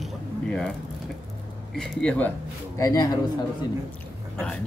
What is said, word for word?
Iya. Iya, Pak. Kayaknya harus harus ini. Nah,